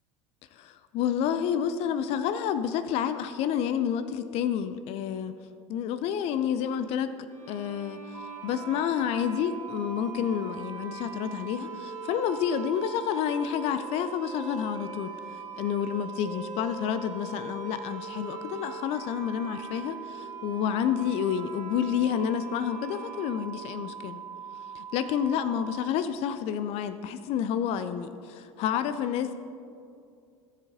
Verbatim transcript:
والله بُص، أنا باشغّلها بشكل عام أحيانًا يعني من وقت للتاني، آآ الأغنية يعني زي ما قُلت لك آآ باسمعها عادي، ممكن يعني ما عنديش اعتراض عليها، فلمّا بتيجي قدّامي باشغّلها، يعني حاجة عارفاها فباشغّلها على طول، إنه لمّا بتيجي مش باقعد أتردد مثلًا أو لأ مش حلوة أو كده، لأ خلاص أنا ما دام عارفاها وعندي يعني قبول ليها إن أنا أسمعها وكده، فتمام ما عنديش أي مشكلة. لكن لأ، ما باشغّلهاش بصراحة في تجمعات، باحس إن هو يعني هاعرّف الناس